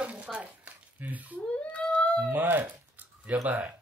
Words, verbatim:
うまい。やばい。